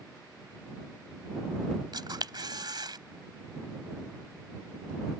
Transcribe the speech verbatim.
(no speech)